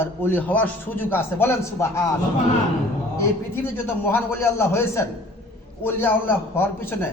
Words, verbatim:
আর ওলি হওয়ার সুযোগ আছে, বলেন সুবহানাল্লাহ। এই পৃথিবীতে যত মহান ওলি আল্লাহ হয়েছেন, ওলি আল্লাহ হওয়ার পিছনে